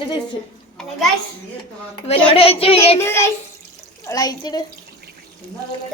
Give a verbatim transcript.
ഇവരോട് വെച്ച്